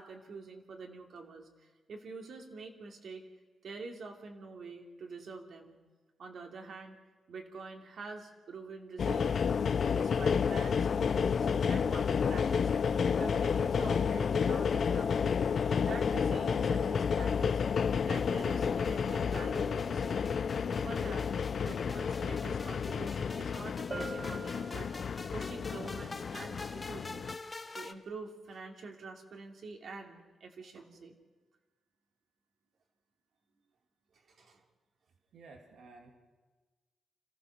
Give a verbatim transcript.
confusing for the newcomers. If users make mistake, there is often no way to resolve them. On the other hand, Bitcoin has proven resilient despite various changes and market crashes. The bridges operate without any upgrade that resilience such as taxes and resilience for that, Bitcoin's greatest contribution is not increasing money, but pushing governments and institutions to improve financial transparency and efficiency. Yes, and